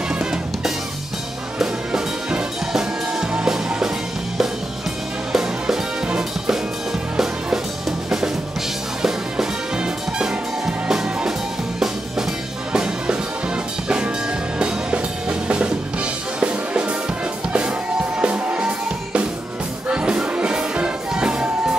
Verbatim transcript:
(no speech)